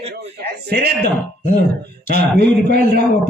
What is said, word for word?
సరేద్దాం వెయ్యి రూపాయలు రా